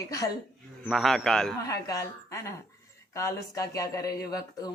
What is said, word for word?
काल महाकाल महाकाल है ना। काल उसका क्या करे जो भक्त